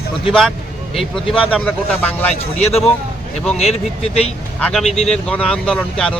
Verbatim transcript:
প্রতিবাদ। এই প্রতিবাদ আমরা গোটা বাংলায় ছড়িয়ে দেব এবং এর ভিত্তিতেই আগামী দিনের গণ আন্দোলনকে আরও